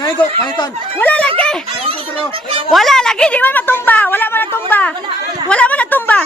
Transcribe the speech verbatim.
Wala lagi! Wala lagi! Di man matumba! Wala man natumba! Wala man natumba!